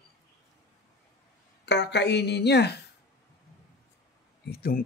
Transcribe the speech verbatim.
kakak ininya. Hitung